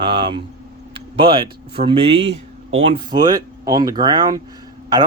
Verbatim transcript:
Um, but for me, on foot, on the ground,